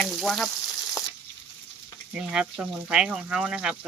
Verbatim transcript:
บัวครับนี่ครับสมุนไพรของเฮานะครับ